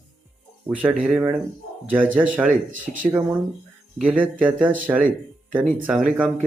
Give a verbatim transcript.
Usha Dhere madam ज्या ज्या शाळेत शिक्षिका म्हणून गेल्या त्या त्या शाळेत त्यांनी चांगले काम केले.